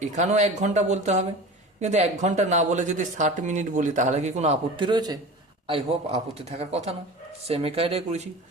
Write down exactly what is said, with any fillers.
এখানেও এক ঘন্টা বলতে হবে, কিন্তু এক ঘন্টা না বলে যদি ষাট মিনিট বলি তাহলে কি কোনো আপত্তি রয়েছে? আই হোপ আপত্তি থাকার কথা না। সেম একাইটাই করেছি,